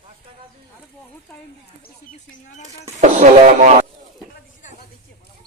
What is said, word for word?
আসসালামু আলাইকুম।